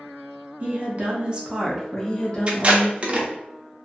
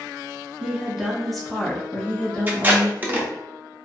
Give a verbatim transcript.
He had done his part, for he had done all he could.